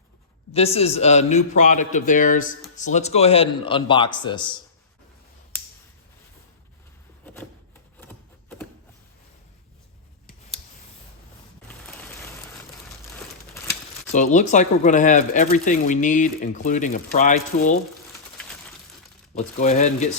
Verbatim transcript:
This is a new product of theirs, so let's go ahead and unbox this. So it looks like we're going to have everything we need, including a pry tool. Let's go ahead and get